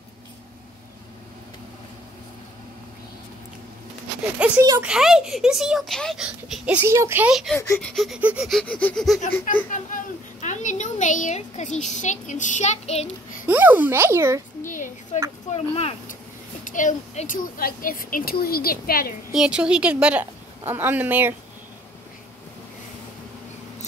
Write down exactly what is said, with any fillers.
Is he okay? Is he okay? Is he okay? I'm, I'm, I'm, I'm the new mayor because he's sick and shut in. New mayor? Yeah, for for a month. Um, until like if until he gets better. Yeah, until he gets better. Um, I'm the mayor.